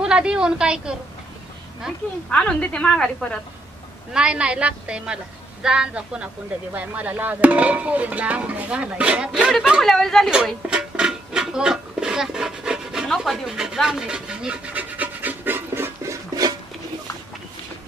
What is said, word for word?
तुला देऊन काय करू? आणून देते माघारी परत. नाही नाही लागतंय मला. जाण जा पुन्हा कुंडली बाय मला लागत पोरीला आणून घालायला. एवढी बघल्यावर झाली होय. हो जा नको देऊ जाऊन दे.